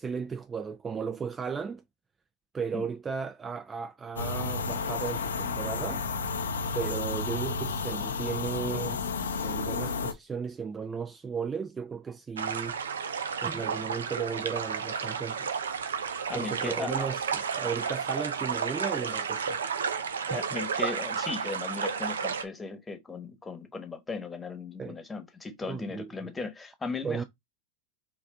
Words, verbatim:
excelente jugador, como lo fue Haaland, pero ahorita ha, ha, ha bajado en su temporada, pero yo digo que si se mantiene en buenas posiciones y en buenos goles, yo creo que sí, en algún momento va a volver a la Champions. Porque por lo menos ahorita Haaland tiene una y una cosa. Que, sí, que además mira cómo está el P S G con, con, con Mbappé, no ganaron ninguna sí. Champions, y todo el dinero que le metieron. A mí el mejor